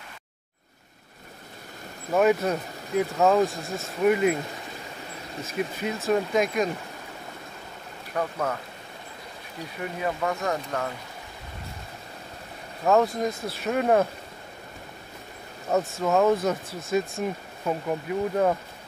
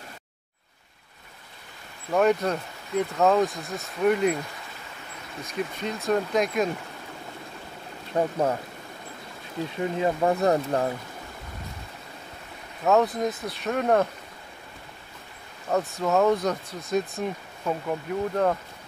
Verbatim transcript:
Leute, geht raus, es ist Frühling. Es gibt viel zu entdecken. Schaut mal, ich gehe schön hier am Wasser entlang. Draußen ist es schöner, als zu Hause zu sitzen vom Computer